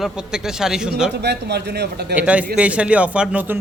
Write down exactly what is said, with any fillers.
প্রত্যেকটা শাড়ি সুন্দর, তোমার জন্য অফারটা দেওয়া হয়েছে। এটা স্পেশালি অফার, নতুন